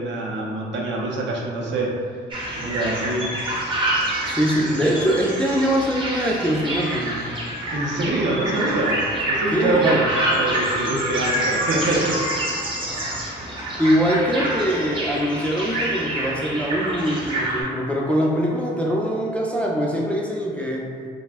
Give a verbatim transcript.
montaña rusa cayéndose. Sí, sí, de hecho, este año va a salir una de Chile. ¿En serio? ¿No sabía? Sí, claro, claro. Igual creo que anunciaron que va a ser la última, pero con las películas de terror uno nunca sabe, porque siempre dicen que